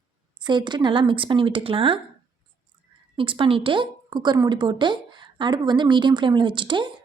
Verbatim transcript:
சேர்த்துட்டு நல்லா மிக்ஸ் பண்ணி விட்டுக்கலாம். மிக்ஸ் பண்ணிவிட்டு குக்கர் மூடி போட்டு அடுப்பு வந்து மீடியம் ஃப்ளேமில் வச்சுட்டு